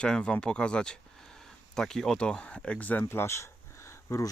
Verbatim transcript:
Chciałem Wam pokazać taki oto egzemplarz różowy.